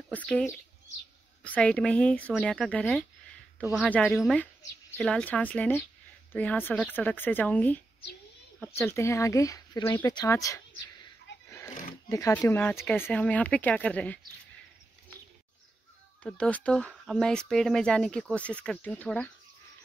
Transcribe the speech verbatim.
उसके साइड में ही सोनिया का घर है, तो वहाँ जा रही हूँ मैं फ़िलहाल छाछ लेने। तो यहाँ सड़क सड़क से जाऊँगी। अब चलते हैं आगे, फिर वहीं पे छाछ दिखाती हूँ मैं आज कैसे हम यहाँ पे क्या कर रहे हैं। तो दोस्तों अब मैं इस पेड़ में जाने की कोशिश करती हूँ थोड़ा,